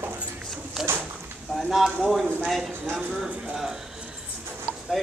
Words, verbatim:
By not knowing the magic number, uh,